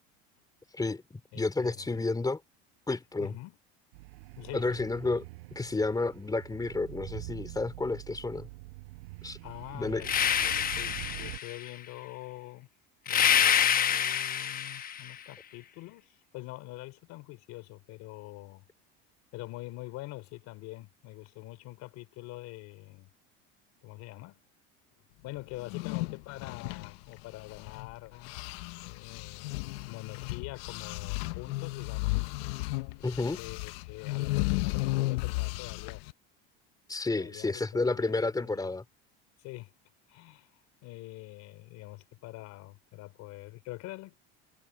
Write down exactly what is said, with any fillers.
Sí, y otra que estoy viendo, uy, perdón, Ujú. Bien. otra que estoy viendo que, que se llama Black Mirror, no sé si sabes cuál es, ¿te suena? Es Ah, de Black Ne- Mirror. Sí, yo estuve viendo. Bueno, me vi ahí unos capítulos. Pues no, no lo he visto tan juicioso, pero. Pero muy, muy bueno, sí, también. Me gustó mucho un capítulo de. ¿Cómo se llama? Bueno, que básicamente para. Como para ganar. eh, como energía, como puntos, digamos. Ujú. eh, eh, a la persona, la propia persona se valía. Se Sí, valía sí, esa es de la primera electrónicamente. temporada. Sí. eh, digamos que para, para poder. Creo que era la